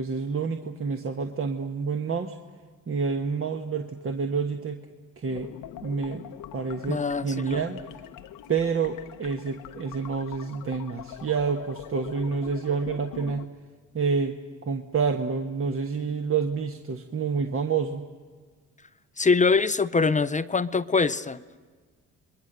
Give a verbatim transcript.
Pues eso es lo único que me está faltando, un buen mouse, y hay un mouse vertical de Logitech que me parece ah, genial, sí, pero ese, ese mouse es demasiado costoso y no sé si vale la pena eh, comprarlo. No sé si lo has visto, es como muy famoso. Sí lo he visto, pero no sé cuánto cuesta.